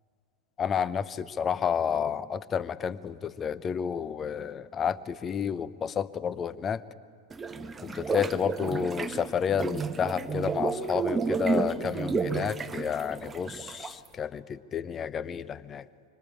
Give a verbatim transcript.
انا عن نفسي بصراحة اكتر مكان كنت طلعت له وقعدت فيه واتبسطت برضو هناك، كنت طلعت برضو سفرية لدهب كده مع اصحابي وكده كام يوم هناك. يعني بص، كانت الدنيا جميلة هناك.